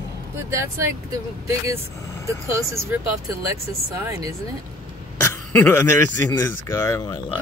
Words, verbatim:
But that's like the biggest, the closest ripoff to Lexus sign, isn't it? I've never seen this car in my life.